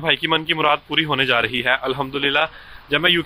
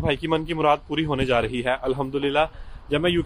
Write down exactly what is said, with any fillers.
भाई की मन की मुराद पूरी होने जा रही है अल्हम्दुलिल्लाह। जब मैं